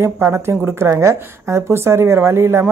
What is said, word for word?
பணத்தையும் கொடுக்குறாங்க. அந்த பூசாரி வேறு வழி இல்லாமல்